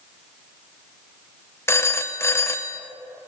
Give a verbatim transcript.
(no speech)